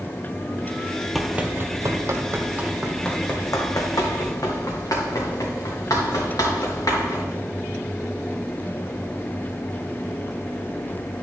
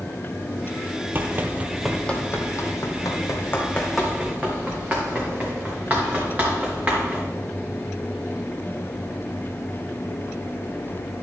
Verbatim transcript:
(no speech)